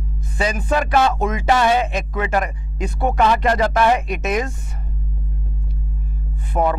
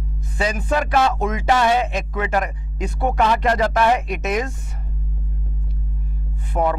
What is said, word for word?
Sensor का उल्टा है इक्वेटर, इसको कहा क्या जाता है? It is formal